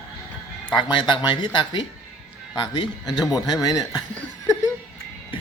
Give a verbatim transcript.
ตักใหม่ตักใหม่ที่ตักสิตักสิมันจะหมดให้ไหมเนี่ย